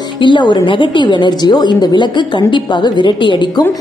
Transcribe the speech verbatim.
இல்ல ஒரு நெகட்டிவ் எனர்ஜியோ இந்த விளக்கு கண்டிப்பாக விரட்டி அடிக்கும்.